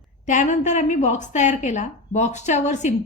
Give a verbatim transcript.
त्यानंतर आम्ही बॉक्स तयार केला. बॉक्सच्या वर सिंपल